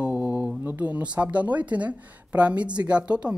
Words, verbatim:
no, no, no sábado à noite, né? Para me desligar totalmente.